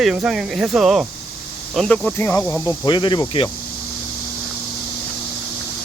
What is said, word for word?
영상 해서 언더 코팅하고 한번 보여드려 볼게요.